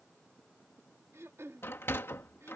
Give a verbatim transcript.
(no speech)